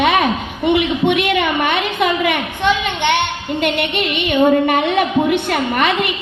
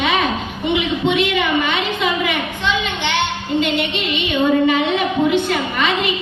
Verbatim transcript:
உங்களுக்கு புரியுற மாதிரி சொல்றேன். சொல்லுங்க. இந்த நெகிழி ஒரு நல்ல புருஷன் மாதிரி